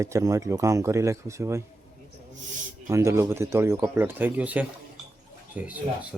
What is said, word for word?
અત્યારમાં એટલું કામ કરી નાખ્યું છે ભાઈ. અંદરનું બધું તળિયું કમ્પ્લીટ થઈ ગયું છે. જય શ્રી